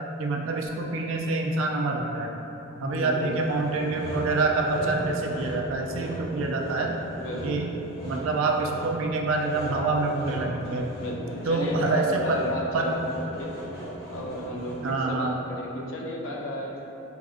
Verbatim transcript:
कि मतलब इसको पीने से इंसान अमर होता है। अभी आप देखिए माउंटेन ड्यू वगैरह का प्रचार कैसे किया जाता है, ऐसे ही तो किया जाता है कि मतलब आप इसको पीने के बाद एकदम हवा में उड़ने लगेंगे। तो ऐसे पर, पर हाँ